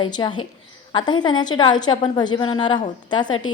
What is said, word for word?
घ्यायची आहे। आता हे चण्याची डाळीची आपण भजी बनवणार आहोत। त्यासाठी